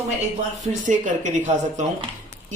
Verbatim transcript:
तो मैं एक बार फिर से करके दिखा सकता हूँ।